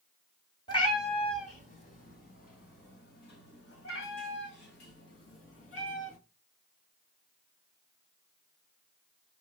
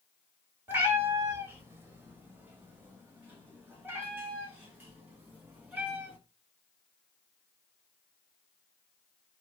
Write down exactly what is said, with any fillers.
(no speech)